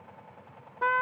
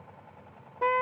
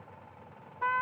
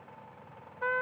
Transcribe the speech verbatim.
(no speech)